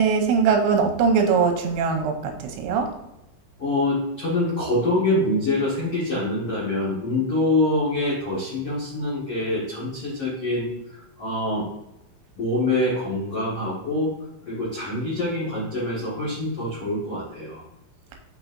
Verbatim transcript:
생각은 어떤 게 더 중요한 것 같으세요? 어, 저는 거동에 문제가 생기지 않는다면 운동에 더 신경 쓰는 게 전체적인 어, 몸에 건강하고 그리고 장기적인 관점에서 훨씬 더 좋을 것 같아요.